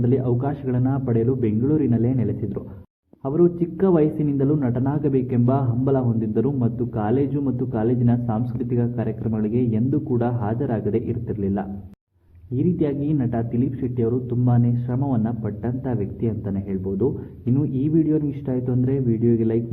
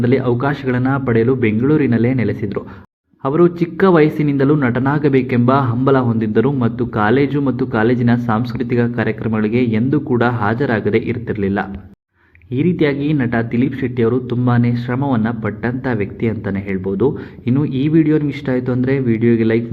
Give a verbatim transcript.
ಅವಕಾಶಗಳನ್ನು ಪಡೆಯಲು ಬೆಂಗಳೂರಿನಲ್ಲೇ ನೆಲೆಸಿದರು. ಅವರು ಚಿಕ್ಕ ವಯಸ್ಸಿನಿಂದಲೂ ನಟನಾಗಬೇಕೆಂಬ ಹಂಬಲ ಹೊಂದಿದ್ದರು ಮತ್ತು ಕಾಲೇಜು ಮತ್ತು ಕಾಲೇಜಿನ ಸಾಂಸ್ಕೃತಿಕ ಕಾರ್ಯಕ್ರಮಗಳಿಗೆ ಎಂದೂ ಕೂಡ ಹಾಜರಾಗದೇ ಇರ್ತಿರಲಿಲ್ಲ. ಈ ರೀತಿಯಾಗಿ ನಟ ದಿಲೀಪ್ ಶೆಟ್ಟಿ ಅವರು ತುಂಬಾ ಶ್ರಮವನ್ನು ಪಟ್ಟಂಥ ವ್ಯಕ್ತಿ ಅಂತಲೇ ಹೇಳ್ಬೋದು. ಇನ್ನು ಈ ವಿಡಿಯೋ ನಿಮ್ಗೆ ಇಷ್ಟ ಆಯಿತು ಅಂದರೆ ವಿಡಿಯೋಗೆ ಲೈಕ್